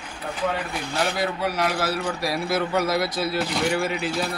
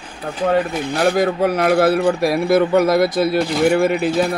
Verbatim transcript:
తక్కువ రేటుది నలభై రూపాయలు నాలుగు గాజులు పడతాయి. ఎనభై రూపాయల దాకా సెల్ చేయొచ్చు. వేరే వేరే డిజైన్